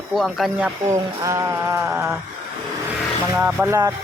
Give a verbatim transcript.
po ang kanya pong uh, mga balat